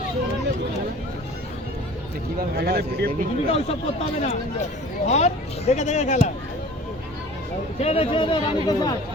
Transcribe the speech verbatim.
সব করতে হবে না, দেখে দেখে খেলা।